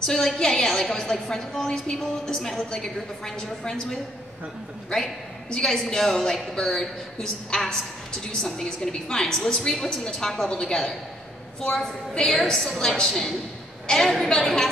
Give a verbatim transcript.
So like, yeah, yeah, like I was like friends with all these people. This might look like a group of friends you're friends with, right? Because you guys know like the bird who's asked to do something is going to be fine. So let's read what's in the talk bubble together. For fair selection, everybody has